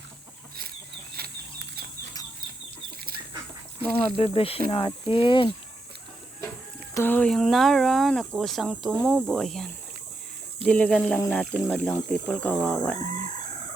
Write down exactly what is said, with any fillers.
Mga bebes natin. Ito yung nara na kusang tumubo. Ayan. Diligan lang natin madlang people. Kawawa naman.